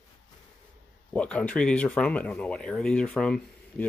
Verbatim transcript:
what country these are from. I don't know what era these are from. These